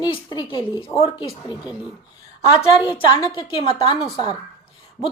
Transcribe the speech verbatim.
अपनी स्त्री के लिए और की स्त्री के लिए। आचार्य चाणक्य के मतानुसार